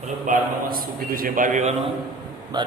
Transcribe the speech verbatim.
બારમામાં શું કીધું છે બાર વિવાહમાં?